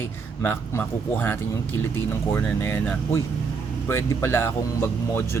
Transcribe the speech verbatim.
makukuha natin yung kiliti ng corner na yan na, uy, pwede pala akong mag-module